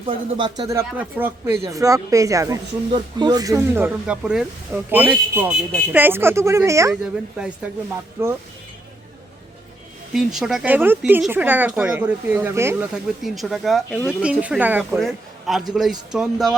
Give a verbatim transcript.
এরপর কিন্তু বাচ্চাদের আপনারা ফ্রক পেয়ে যাবেন ফ্রক পেয়ে যাবেন খুব সুন্দর পিওর গেঞ্জি কটন কাপড়ের অনেক ফ্রক এই দেখেন প্রাইস কত করে ভাইয়া পেয়ে যাবেন প্রাইস থাকবে মাত্র তিনশো টাকা এবং তিনশো টাকা করে পেয়ে যাবেন এগুলো থাকবে তিনশো টাকা এগুলো তিনশো টাকা করে আর যেগুলো স্টোন দেওয়া